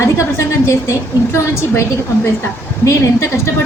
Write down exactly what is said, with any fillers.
అధిక ప్రసంగం చేస్తే ఇంట్లో నుంచి బయటికి పంపేస్తా. నేను ఎంత కష్టపడు